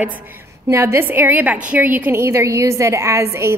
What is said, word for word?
Now this area back here, you can either use it as a